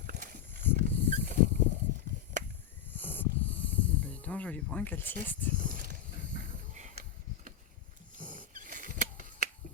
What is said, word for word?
Dis donc, joli brun, quelle sieste.